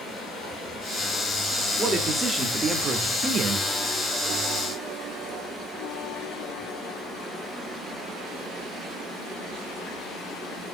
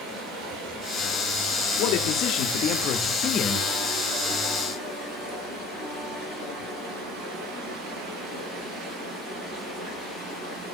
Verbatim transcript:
What a position for the Emperor to be in.